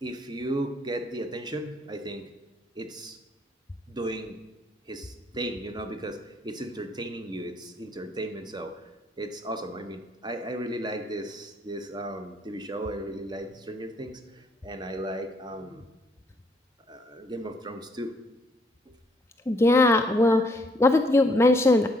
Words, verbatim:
if you get the attention, I think it's doing his thing, you know, because it's entertaining you. It's entertainment, so it's awesome. I mean, I, I really like this this um, T V show. I really like Stranger Things, and I like um, uh, Game of Thrones too. Yeah, well, now that you mentioned